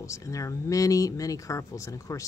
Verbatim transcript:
And there are many, many carpels, and of course